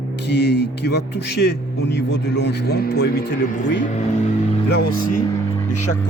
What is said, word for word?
qui, qui va toucher au niveau du longeron pour éviter le bruit. Là aussi, de chaque